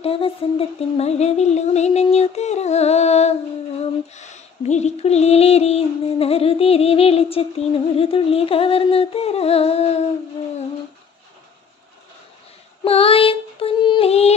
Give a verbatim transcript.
വസന്തത്തിൻ മഴവില്ലു മെനഞ്ഞു തരാം മിഴിക്കുള്ളിലെരിയുന്ന നറുതിരി വെളിച്ചത്തിനൊരു തുള്ളി കവർന്നു തരാം.